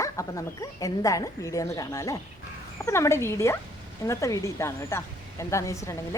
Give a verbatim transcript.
അപ്പം നമുക്ക് എന്താണ് വീഡിയോ എന്ന് കാണാം അല്ലേ. അപ്പോൾ നമ്മുടെ വീഡിയോ ഇന്നത്തെ വീഡിയോ ഇതാണ് കേട്ടോ. എന്താണെന്ന് വെച്ചിട്ടുണ്ടെങ്കിൽ